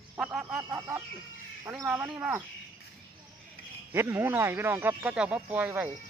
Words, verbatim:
ออดออดออดออดออดมานี่มามานี่มาเห็ดหมูหน่อยพี่น้องครับก็จะมาปล่อยไว้